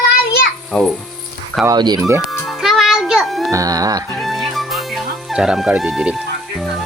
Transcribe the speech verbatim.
હો ખાવા આવજે એમ કે ખાવા આવજો હા ચારામ કાઢી દીધી